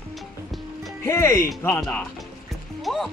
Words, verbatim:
ヘイパーナー。お